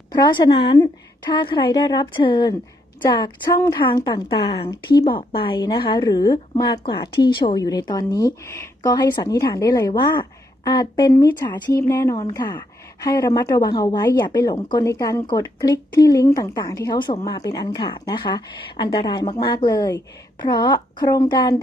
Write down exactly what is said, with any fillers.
เพราะฉะนั้นถ้าใครได้รับเชิญจากช่องทางต่างๆที่บอกไปนะคะหรือมากกว่าที่โชว์อยู่ในตอนนี้ก็ให้สันนิษฐานได้เลยว่าอาจเป็นมิจฉาชีพแน่นอนค่ะให้ระมัดระวังเอาไว้อย่าไปหลงกลในการกดคลิกที่ลิงก์ต่างๆที่เขาส่งมาเป็นอันขาดนะคะอันตรายมากๆเลยเพราะโครงการ